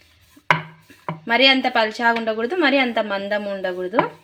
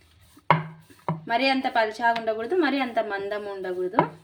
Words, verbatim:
మరీ అంత పలుచగా ఉండకూడదు, మరీ అంత మందం ఉండకూడదు.